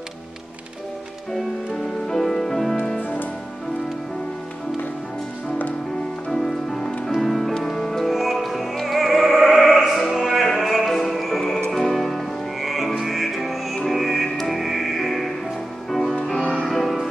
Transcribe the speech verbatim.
(no speech)